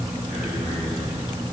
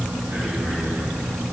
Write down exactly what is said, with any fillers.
(no speech)